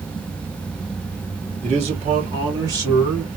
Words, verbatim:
It is upon honor, sir,